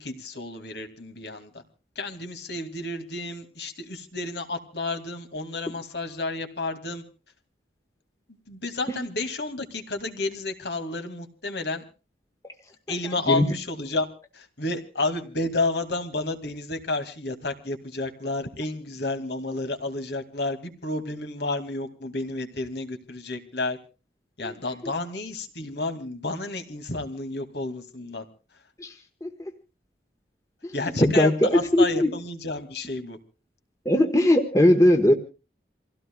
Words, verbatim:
kedisi oluverirdim bir anda. Kendimi sevdirirdim, işte üstlerine atlardım, onlara masajlar yapardım. Ve zaten beş on dakikada gerizekalıları muhtemelen elime almış olacağım. Ve abi bedavadan bana denize karşı yatak yapacaklar, en güzel mamaları alacaklar, bir problemim var mı yok mu beni veterine götürecekler. Yani daha, daha ne isteyeyim abi, bana ne insanlığın yok olmasından. Gerçek hayatta asla yapamayacağım bir şey bu. Evet evet. evet.